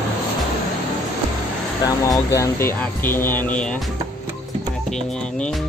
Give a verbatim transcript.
Kita mau ganti akinya nih ya. Akinya ini